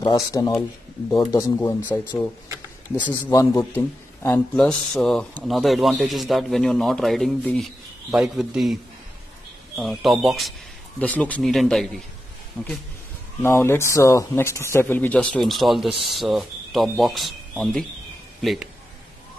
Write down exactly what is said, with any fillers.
rust and all, dirt doesn't go inside. So this is one good thing. And plus uh, another advantage is that when you're not riding the bike with the uh, top box, this looks neat and tidy. Okay, now let's uh, next step will be just to install this uh, top box on the plate.